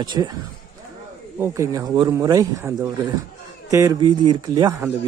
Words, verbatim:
ஆச்சு. ஓகேங்க, ஒரு முறை அந்த ஒரு தேர் வீதி இருக்கு இல்லையா, அந்த